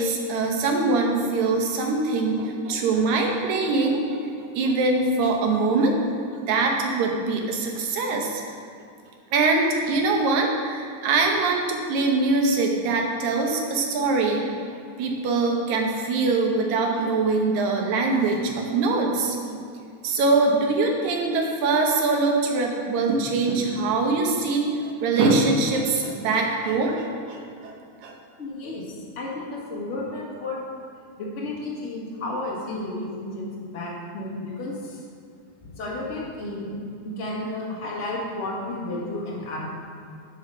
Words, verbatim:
uh, someone feel something through my playing, even for a moment, that would be a success. And you know what? I want to play music that tells a story people can feel without knowing the language of notes. So, do you think the first solo trip will change how you see relationships back home? Yes, I think a solo trip would definitely change how I see relationships back home because solitary can uh, highlight what we value in others